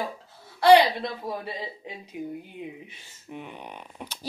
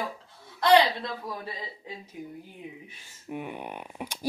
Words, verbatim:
I haven't uploaded it in two years. Mm.